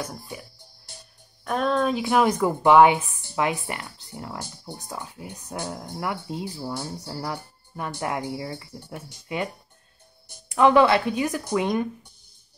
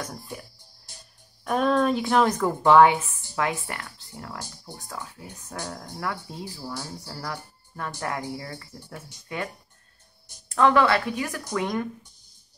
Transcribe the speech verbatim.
doesn't fit. Uh, you can always go buy buy stamps, you know, at the post office. Uh, not these ones, and not not that either, because it doesn't fit. Although I could use a queen.